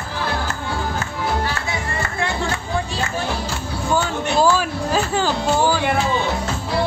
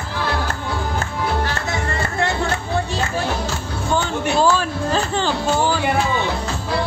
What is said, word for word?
Phone, phone, phone.